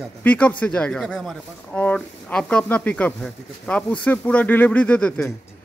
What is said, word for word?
Pickup से जाएगा? Pickup है हमारे पास। और आपका अपना पिकअप है, तो आप उससे पूरा डिलीवरी दे देते हैं?